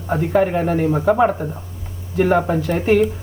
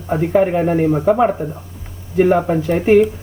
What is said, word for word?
ಅಧಿಕಾರಿಗಳನ್ನ ನೇಮಕ ಮಾಡ್ತದೆ ಜಿಲ್ಲಾ ಪಂಚಾಯತಿ